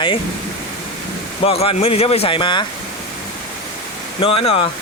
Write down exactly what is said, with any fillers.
บอกก่อนมื้อนี้จะไปใส่มานอนเหรอ